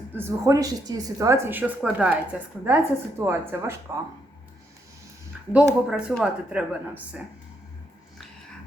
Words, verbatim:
виходячи з цієї ситуації, що складається? Складається ситуація важка. Довго працювати треба на все.